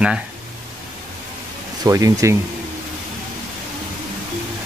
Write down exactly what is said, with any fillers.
นะสวยจริงๆ